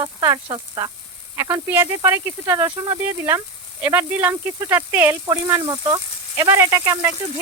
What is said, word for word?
সস্তা আর সস্তা। এখন পেঁয়াজের পরে কিছুটা রসুনও দিয়ে দিলাম, এবার দিলাম কিছুটা তেল পরিমাণ মতো। এবার এটাকে আমরা একটু